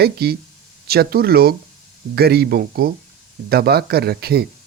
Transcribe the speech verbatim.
है कि चतुर लोग गरीबों को दबा कर रखें।